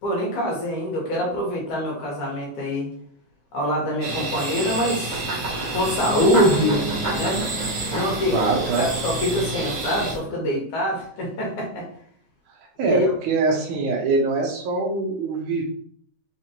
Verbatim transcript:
Pô, eu nem casei ainda, eu quero aproveitar meu casamento aí ao lado da minha companheira, mas com saúde, né? Não fica, claro, claro. Só fica sentado, só fica deitado. É, porque assim, ele não é só o, o